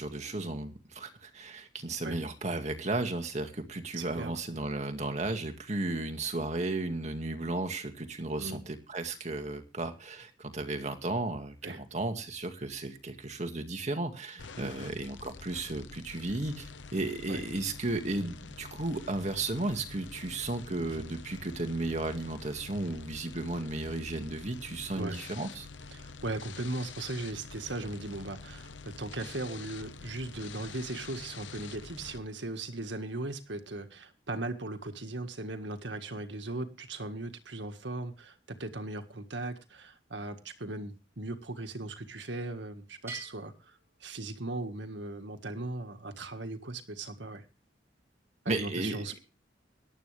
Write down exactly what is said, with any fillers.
genre de choses en qui ne Ouais. s'améliorent pas avec l'âge, hein. C'est-à-dire que plus tu C'est vas clair. avancer dans le dans l'âge et plus une soirée, une nuit blanche que tu ne Mmh. ressentais presque, heu, pas quand tu avais vingt ans, heu, Ouais. quarante ans, c'est sûr que c'est quelque chose de différent, heu et encore plus, heu, plus tu vieillis et Ouais. et est-ce que et du coup, inversement, est-ce que tu sens que depuis que tu as une meilleure alimentation ou visiblement une meilleure hygiène de vie, tu sens une Ouais. différence? Ouais, complètement. C'est pour ça que j'ai cité ça. Je me dis: «Bon, bah, heu, tant qu'à faire, au lieu juste de d'enlever ces choses qui sont un peu négatives, si on essaie aussi de les améliorer, ça peut être, heu, pas mal pour le quotidien». Tu sais, même l'interaction avec les autres, tu te sens mieux, tu es plus en forme, tu as peut-être un meilleur contact, heu, tu peux même mieux progresser dans ce que tu fais, heu, je sais pas, que ce soit physiquement ou même, heu, mentalement, un un travail ou quoi, ça peut être sympa, ouais. Mais Alimentation aussi.